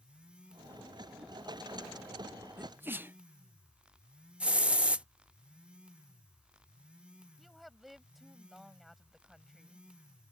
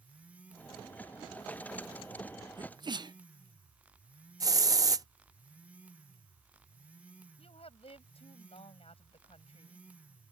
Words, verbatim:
You have lived too long out of the country.